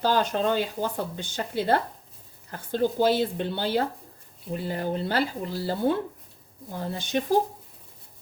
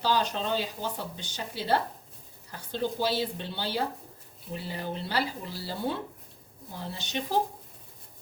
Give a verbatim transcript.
قطع شرايح وسط بالشكل ده. هغسله كويس بالميه والملح والليمون وانشفه